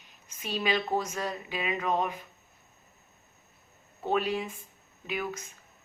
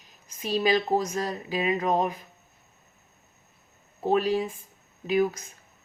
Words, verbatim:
Siemel, Kozel, Derendorf, Collins, Dukes,